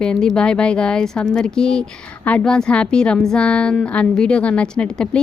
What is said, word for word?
మర్చిపోయింది. Bye bye guys, అందరికీ advance happy Ramzan. And video కానీ నచ్చినట్టయితే ప్లీజ్